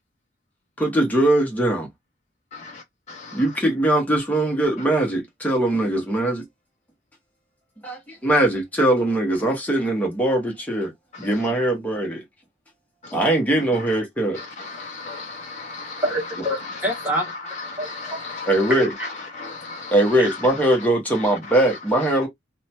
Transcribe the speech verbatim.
Put the drugs down. You kick me out this room, get Magic. Tell them niggas, Magic. Magic, tell them niggas. I'm sitting in the barber chair. Get my hair braided. I ain't getting no haircut. Hey, Rick. Hey, Rick, my hair go to my back. My hair